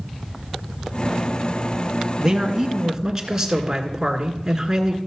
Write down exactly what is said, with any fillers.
They are eaten with much gusto by the party and highly